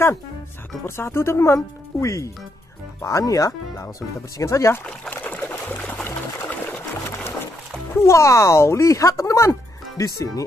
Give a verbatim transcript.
bersihkan satu persatu, teman-teman. Wih, apaan ya? Langsung kita bersihkan saja. Wow, lihat teman-teman. Di sini